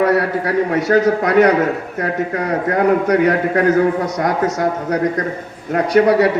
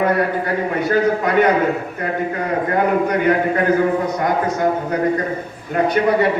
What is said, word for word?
या ठिकाणी म्हैसाळचं पाणी आलं त्या ठिकाणी त्यानंतर या ठिकाणी जवळपास सहा ते सात हजार एकर द्राक्षबाग या